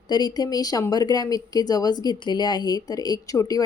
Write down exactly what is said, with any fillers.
तर इथे मी शंभर ग्रॅम इतके जवस घेतलेले आहे. तर एक छोटी